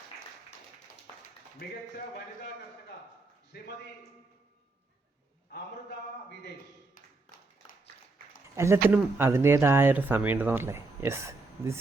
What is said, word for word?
മികച്ച വനിതാ കർഷക ശ്രീമതി അമൃത വിദേശ്. എല്ലാത്തിനും അതിൻ്റെതായ ഒരു സമയം ഉണ്ടെന്നല്ലേ. Yes, this